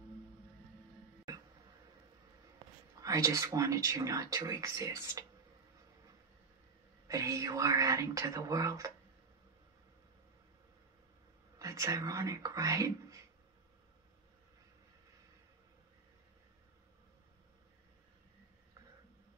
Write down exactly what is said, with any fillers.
I just wanted you not to exist. But here you are adding to the world. That's ironic, right?